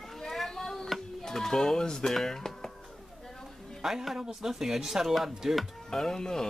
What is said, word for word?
The bowl is there. I had almost nothing. I just had a lot of dirt. I don't know.